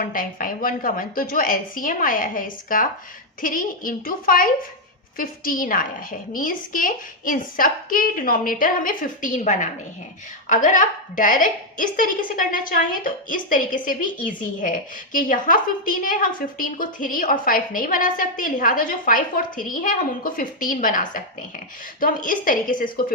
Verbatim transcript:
One time five, one का one, तो जो एलसीएम आया है इसका थ्री इंटू फाइव फिफ्टीन आया है। मीन्स के इन सब के डिनोमिनेटर हमें फिफ्टीन बनाने हैं। अगर आप डायरेक्ट इस तरीके से करना चाहें तो इस तरीके से भी इजी है कि यहाँ फिफ्टीन है, हम फिफ्टीन को थ्री और फाइव नहीं बना सकते, लिहाजा जो फाइव और थ्री है हम उनको फिफ्टीन बना सकते हैं। तो हम इस तरीके से इसको